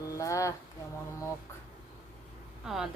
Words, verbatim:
আল্লাহ কেমন মুখ আমাদের